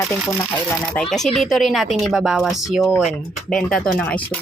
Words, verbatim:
natin kung nakailan na tayo. Kasi dito rin natin ibabawas yun. Benta to ng ice